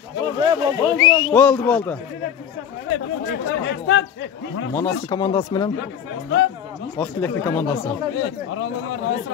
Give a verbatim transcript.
Bo'ldi, bo'ldi. Manaslı komandası bilan Oqtilekning komandasi.